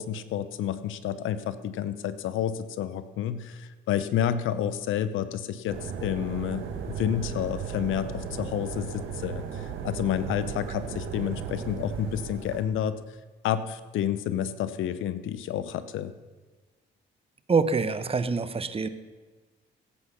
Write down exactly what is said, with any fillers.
Sport zu machen, statt einfach die ganze Zeit zu Hause zu hocken. Weil ich merke auch selber, dass ich jetzt im Winter vermehrt auch zu Hause sitze. Also mein Alltag hat sich dementsprechend auch ein bisschen geändert ab den Semesterferien, die ich auch hatte. Okay, ja, das kann ich dann auch verstehen.